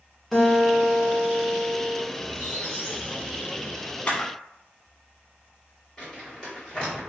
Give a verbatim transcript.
(no speech)